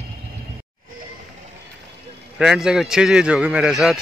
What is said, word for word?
Friends एक अच्छी चीज़ होगी मेरे साथ।